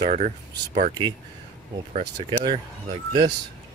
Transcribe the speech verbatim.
starter, Sparky, we'll press together like this.